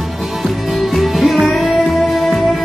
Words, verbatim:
(no speech)